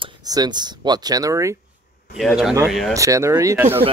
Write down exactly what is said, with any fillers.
since what, January? Yeah, November? January, yeah. January? Yeah, November.